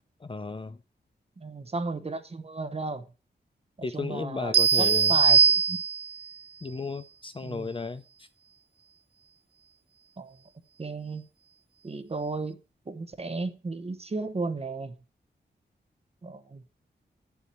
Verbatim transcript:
Ờ, Ừ, xong rồi thì tôi đang chưa mua đâu. Nói thì tôi chung nghĩ là bà có chắc thể phải cũng đi mua xong ừ, rồi đấy. ờ, ok, thì tôi cũng sẽ nghĩ trước luôn nè. Ờ,